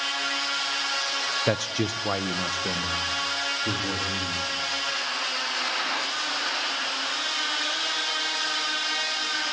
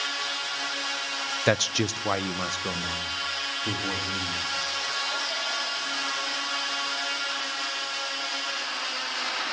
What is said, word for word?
That's just why you must go now. Before leaving.